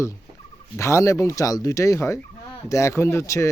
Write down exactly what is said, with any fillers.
ধান এবং চাল দুইটাই হয়, কিন্তু এখন হচ্ছে